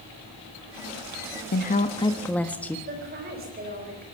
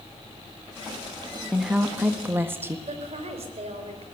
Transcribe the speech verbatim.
and how I blessed you.